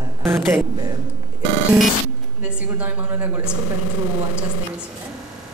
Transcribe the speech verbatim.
Desigur, doamna Emanuela Golescu, pentru această emisiune.